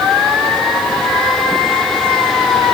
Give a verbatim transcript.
(no speech)